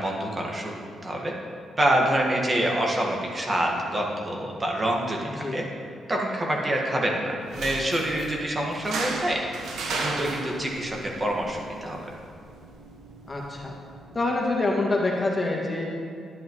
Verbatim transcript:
বন্ধ করা শুরু করতে হবে। বা ধরেন এই যে অস্বাভাবিক স্বাদ, গন্ধ বা রং যদি জি। থাকে, তখন খাবারটি আর খাবেন না। মানে শরীরে যদি সমস্যা হয়ে যায়, দ্রুত কিন্তু চিকিৎসকের পরামর্শ নিতে হবে। আচ্ছা। তাহলে যদি এমনটা দেখা যায় যে